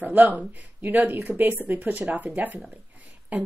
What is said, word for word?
for a loan, you know that you could basically push it off indefinitely. And